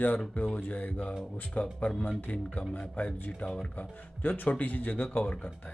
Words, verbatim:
हज़ार रुपये हो जाएगा उसका पर मंथ इनकम है फाइव जी टावर का, जो छोटी सी जगह कवर करता है।